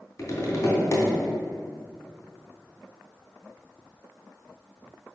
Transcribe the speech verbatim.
(no speech)